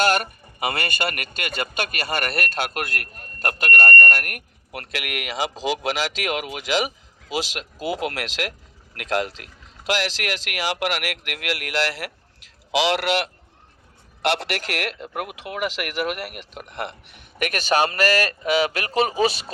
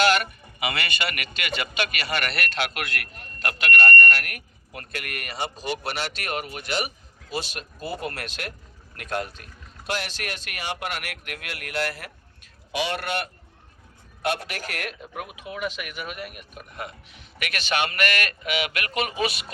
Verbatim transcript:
हमेशा नित्य जब तक यहाँ रहे ठाकुर जी तब तक राधा रानी उनके लिए यहाँ भोग बनाती और वो जल उस कूप में से निकालती। तो ऐसी ऐसी यहाँ पर अनेक दिव्य लीलाएं हैं। और अब देखिए प्रभु थोड़ा सा इधर हो जाएंगे थोड़ा, हाँ देखिए सामने बिल्कुल उस